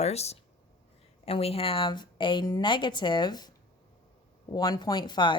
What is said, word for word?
and we have a negative one point five.